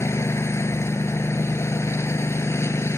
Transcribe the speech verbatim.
(no speech)